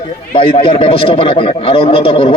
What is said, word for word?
বা ঈদগার ব্যবস্থাপনাকে আরো উন্নত করব।